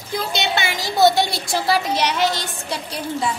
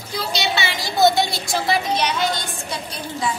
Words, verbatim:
क्योंकि पानी बोतल विचों घट गया है, इस करके हुंदा है।